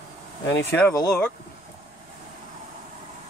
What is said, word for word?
And if you have a look,